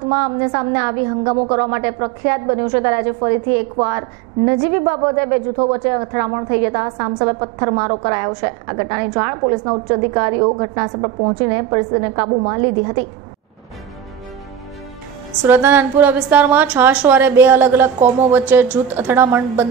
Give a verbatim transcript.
માં આમને સામને આવી હંગામો કરવા માટે પ્રખ્યાત બન્યું છે ત્યારે આજે ફરીથી એકવાર નજીવી બાબતે બે જૂથો વચ્ચે અથડામણ થઈ જતા સામસામે પથ્થરમારો કરાયો છે। આ ઘટનાની જાણ પોલીસના ઉચ્ચ અધિકારીઓ ઘટનાસ્થળ પર પહોંચીને પરિસ્થિતિને કાબૂમાં લીધી હતી। સુરતના નાનપુરા વિસ્તારમાં છાશવારે બે અલગ અલગ કોમો વચ્ચે જૂથ અથડામણ